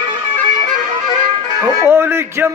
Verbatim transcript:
Oli